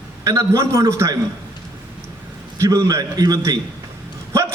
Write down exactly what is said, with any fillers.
And at one point of time, people might even think,